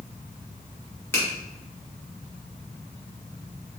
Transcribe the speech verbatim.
(no speech)